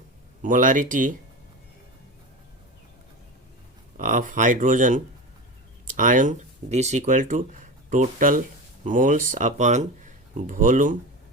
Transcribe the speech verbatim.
molarity of hydrogen ion, this equal to total moles upon volume